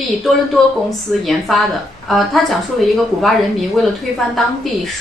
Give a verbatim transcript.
多伦多公司研发的。呃，它讲述了一个古巴人民为了推翻当地